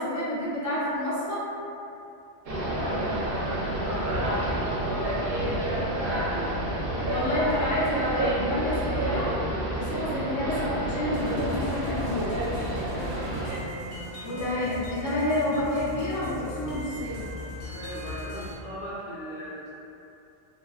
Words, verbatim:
السباك الجيب بتاعي في المصفى. والله انت عايزه لو هي الدنيا زي كده تسيبها زي ما هي، بس ما تشيلها وتمام. انما هي لو هي كبيره هتقسمها نصين.